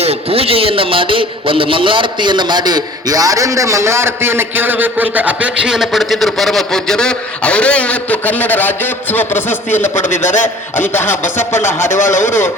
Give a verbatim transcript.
ಪೂಜೆಯನ್ನು ಮಾಡಿ ಒಂದು ಮಂಗಳಾರತಿಯನ್ನು ಮಾಡಿ ಯಾರಿಂದ ಮಂಗಳಾರತಿಯನ್ನು ಕೇಳಬೇಕು ಅಂತ ಅಪೇಕ್ಷೆಯನ್ನು ಪಡ್ತಿದ್ರು ಪರಮ ಪೂಜ್ಯರು, ಅವರೇ ಇವತ್ತು ಕನ್ನಡ ರಾಜ್ಯೋತ್ಸವ ಪ್ರಶಸ್ತಿಯನ್ನು ಪಡೆದಿದ್ದಾರೆ. ಅಂತಹ ಬಸಪ್ಪಣ್ಣ ಹಾರಿವಾಳ್ ಅವರು